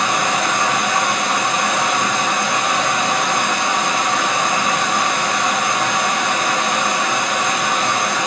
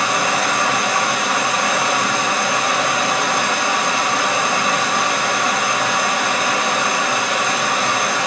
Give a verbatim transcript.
(no speech)